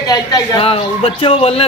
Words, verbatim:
हाँ वो बच्चे को बोलना